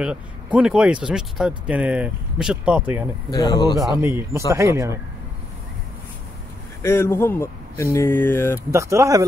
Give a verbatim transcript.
كون كويس بس مش يعني مش تطاطي يعني بالعاميه مستحيل صح صح يعني. ايه المهم اني ده اقتراحي